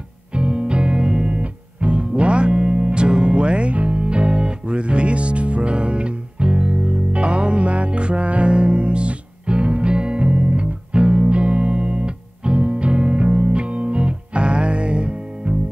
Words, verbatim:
Walked away, released from all my crimes.